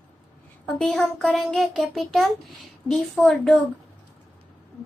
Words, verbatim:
अभी हम करेंगे कैपिटल डी फॉर डॉग।